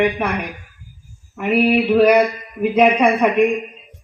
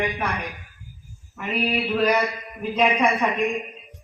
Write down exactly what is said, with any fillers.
प्रयत्न आहे आणि धुळ्यात विद्यार्थ्यांसाठी